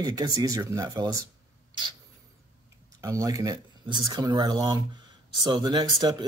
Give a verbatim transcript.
I think it gets easier than that, fellas. I'm liking it. This is coming right along. So the next step is